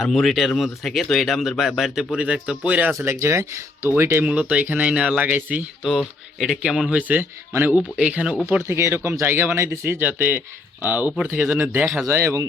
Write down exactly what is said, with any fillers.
আর মুড়িটার মধ্যে থাকে। তো এটা আমাদের বাড়িতে পরে থাকতো, পইরা আছে এক জায়গায়, তো ওইটাই মূলত এখানে না লাগাইছি। তো এটা কেমন হয়েছে, মানে এখানে উপর থেকে এরকম জায়গা বানাই দিছি যাতে উপর থেকে যেন দেখা যায় এবং